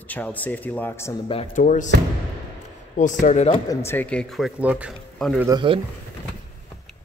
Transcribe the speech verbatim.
Child safety locks on the back doors. We'll start it up and take a quick look under the hood.